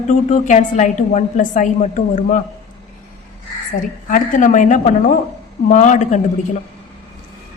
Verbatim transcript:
Two two cancel ஆகிட்டு one plus ஐ மட்டும் வருமா? சரி, அடுத்து நம்ம என்ன பண்ணணும்? மாடு கண்டுபிடிக்கணும்.